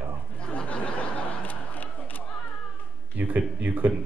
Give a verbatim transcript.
You could, you couldn't